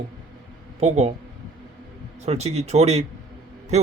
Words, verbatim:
보고 솔직히 조립